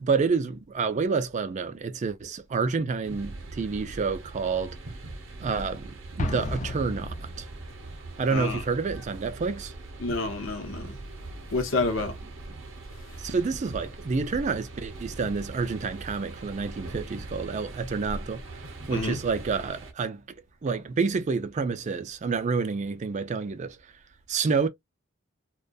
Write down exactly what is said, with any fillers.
but it is uh, way less well known. It's this Argentine T V show called um, The Eternaut. I don't know oh. if you've heard of it. It's on Netflix. No, no, no. What's that about? So this is like, The Eternaut is based on this Argentine comic from the nineteen fifties called El Eternato, which mm-hmm. is like a, a, like basically the premise is, I'm not ruining anything by telling you this, snow